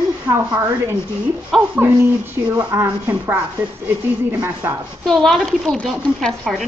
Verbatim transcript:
how hard and deep oh, you need to um, compress. It's, it's easy to mess up. So a lot of people don't compress hard enough.